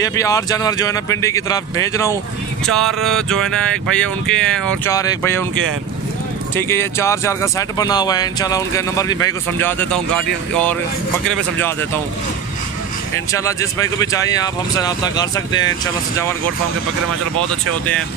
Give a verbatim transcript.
ये भी आठ जानवर जो है ना पिंडी की तरफ भेज रहा हूँ। चार जो है ना एक भैया उनके हैं और चार एक भैया उनके हैं। ठीक है, ये चार चार का सेट बना हुआ है। इंशाल्लाह उनके नंबर भी भाई को समझा देता हूँ, गाड़ी और बकरे में समझा देता हूँ। इंशाल्लाह जिस भाई को भी चाहिए आप हमसे रब्ता कर सकते हैं। इंशाल्लाह सजावट गोट फार्म के बकरे माशाल्लाह बहुत अच्छे होते हैं।